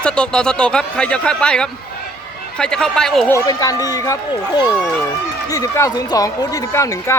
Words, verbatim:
สโตกต่อสโตกครับใครจะเข้าป้ายครับใครจะเข้าป้ายโอ้โหเป็นการดีครับโอ้โหยี่สิบเก้า ศูนย์สองกู๊ดยี่สิบเก้า หนึ่งเก้า